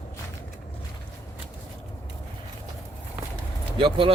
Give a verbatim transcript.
Yapana